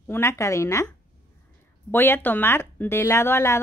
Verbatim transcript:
una cadena. Voy a tomar de lado a lado